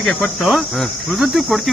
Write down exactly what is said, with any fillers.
ಕೊಟ್ಟು ಉಳಿದದ್ದು ಕೊಡ್ತೀವಿ.